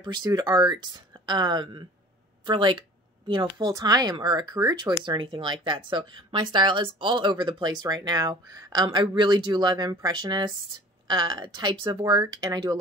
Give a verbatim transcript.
pursued art um, for like, you know, full time or a career choice or anything like that. So my style is all over the place right now. Um, I really do love impressionist uh, types of work, and I do a